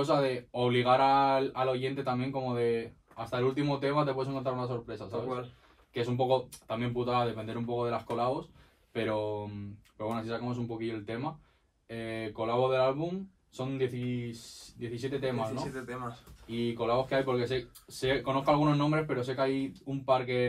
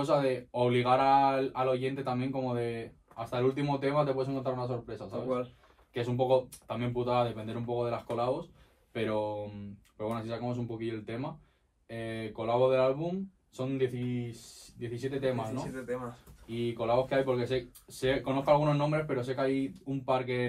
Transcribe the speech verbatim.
cosa de obligar al, al oyente también como de hasta el último tema te puedes encontrar una sorpresa, ¿sabes? Igual. Que es un poco, también putada, depender un poco de las colabos, pero, pero bueno, así sacamos un poquillo el tema. Eh, colabo del álbum son diecisiete temas, ¿no? diecisiete temas. Y colabos que hay, porque sé, sé, conozco algunos nombres, pero sé que hay un par que